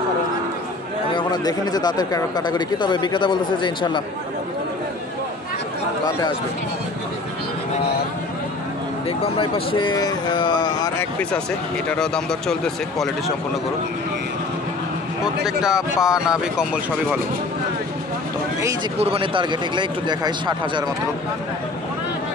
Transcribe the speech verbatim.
আমি এখনো দেখিনি যে দাঁতের ক্যাটাগরি কি, তবে বিক্রেতা বলতেছে যে ইনশাল্লাহ দাঁতে আসবে। আর দেখবো আমরা এই পাশে আর এক পিস আছে, এটারও দাম দর চলতেছে, কোয়ালিটি সম্পূর্ণ গরু, প্রত্যেকটা পা নাভি কম্বল সবই ভালো। তো এই যে কুরবানির টার্গেট এগুলো একটু দেখাই, ষাট হাজার মাত্র।